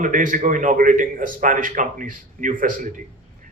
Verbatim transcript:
days ago inaugurating a Spanish company's new facility.